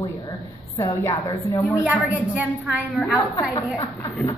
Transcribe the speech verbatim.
So yeah, there's no Do more. Do we ever get gym time or outside?